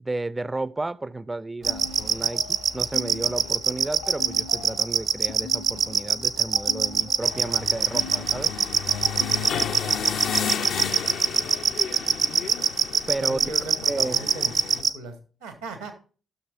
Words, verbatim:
de, de ropa, por ejemplo Adidas o Nike, no se me dio la oportunidad, pero pues yo estoy tratando de crear esa oportunidad de ser modelo de mi propia marca de ropa, ¿sabes? Pero siempre que...